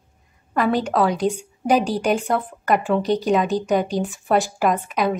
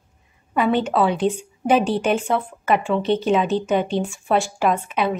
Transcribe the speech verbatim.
Amid all this, the details of Khatron Ke Khiladi thirteen's first task have